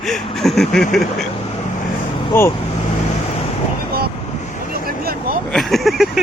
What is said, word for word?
โอ้ผมไม่บอกผมเรียกเป็นเพื่อนผม